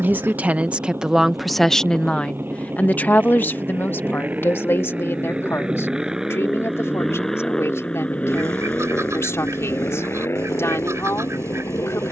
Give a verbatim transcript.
His lieutenants kept the long procession in line, and the travellers for the most part dozed lazily in their carts, dreaming of the fortunes awaiting them in carriages or stockades, the dining hall, the cook